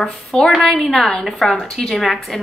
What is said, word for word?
for four ninety-nine from T J Maxx in